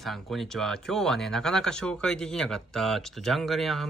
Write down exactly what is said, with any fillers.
さんこんにちは。今日はね、なかなか紹介できなかったちょっとジャンガリアンハ